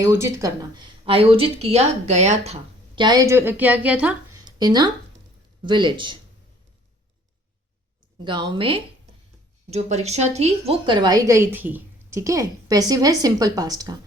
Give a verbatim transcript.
आयोजित करना, आयोजित किया गया था। क्या ये जो क्या किया था? इन अ विलेज, गांव में जो परीक्षा थी वो करवाई गई थी। ठीक है, पैसिव है सिंपल पास्ट का।